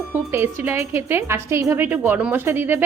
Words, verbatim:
খুব টেস্টি লাগে খেতে। লাস্টে এইভাবে একটু গরম মশলা দিয়ে দেবে।